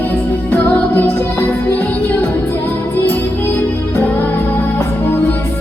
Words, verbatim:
Поки час змінюється.